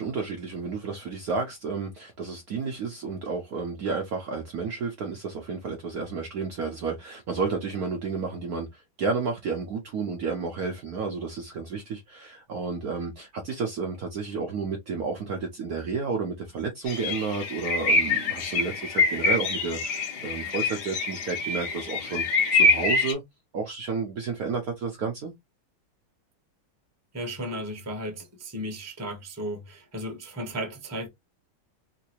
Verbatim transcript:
unterschiedlich. Und wenn du das für dich sagst, ähm, dass es dienlich ist und auch ähm, dir einfach als Mensch hilft, dann ist das auf jeden Fall etwas erstmal Erstrebenswertes, weil man sollte natürlich immer nur Dinge machen, die man gerne macht, die einem gut tun und die einem auch helfen. Ne? Also das ist ganz wichtig. Und ähm, hat sich das ähm, tatsächlich auch nur mit dem Aufenthalt jetzt in der Reha oder mit der Verletzung geändert? Oder ähm, hast du in letzter Zeit generell auch mit der ähm, Vollzeitselbstständigkeit gemerkt, dass auch schon zu Hause auch sich schon ein bisschen verändert hatte, das Ganze? Ja, schon, also ich war halt ziemlich stark so, also von Zeit zu Zeit